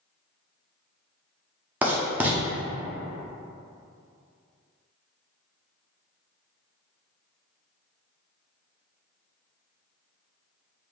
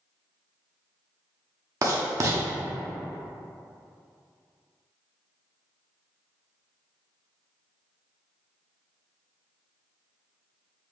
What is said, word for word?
(no speech)